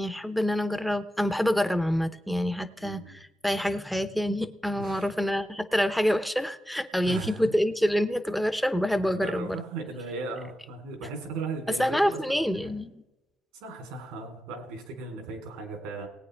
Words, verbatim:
يعني أحب إن أنا أجرّب أنا باحب أجرّب عامةً، يعني حتى في أي حاجة في حياتي يعني أنا معروف إن أنا حتى لو الحاجة وحشة أو يعني في potential إن هي تبقى وحشة باحب أجرّب برضه. آآ أيوه هي آه، آه باحس إن الواحد أصل يعني هنعرف منين يعني؟ صح، صح آه، الواحد بيفتكر إن فايته حاجة فعلًا.